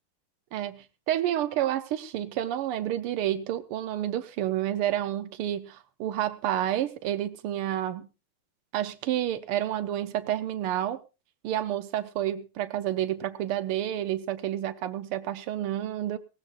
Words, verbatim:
É, teve um que eu assisti, que eu não lembro direito o nome do filme, mas era um que o rapaz, ele tinha, acho que era uma doença terminal, e a moça foi para casa dele para cuidar dele, só que eles acabam se apaixonando.